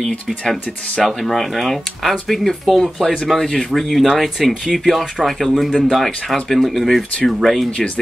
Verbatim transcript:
you to be tempted to sell him right now. And speaking of former players and managers reuniting, Q P R striker Lyndon Dykes has been linked with a move to Rangers.